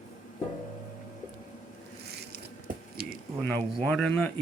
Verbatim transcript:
І вона вварена.